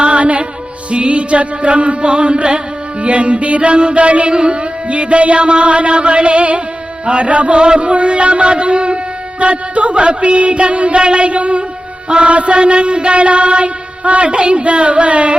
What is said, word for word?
ஸ்ரீசக்கரம் போன்ற எந்திரங்களின் இதயமானவளே, அறவோர் உள்ளமதும் தத்துவ பீடங்களையும் ஆசனங்களாய் அடைந்தவள்.